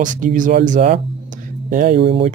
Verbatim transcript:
conseguir visualizar, né, aí o emote